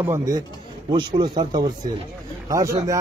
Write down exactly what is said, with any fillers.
ಬಂದು Ushkulu Sartha Varsel.